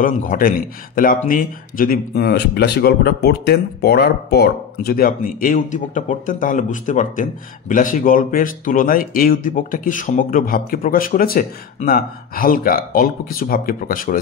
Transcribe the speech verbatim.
ঘটেনি। তাহলে আপনি যদি বিলাসী গল্পটা পড়তেন, পড়ার পর যদি আপনি এই উদ্দীপকটা পড়তেন তাহলে বুঝতে পারতেন বিলাসী গল্পের তুলনায় এই উদ্দীপকটা কি সমগ্র ভাবকে প্রকাশ করেছে, না হালকা অল্প কিছু ভাবকে প্রকাশ করেছে।